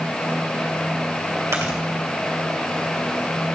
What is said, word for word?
(no speech)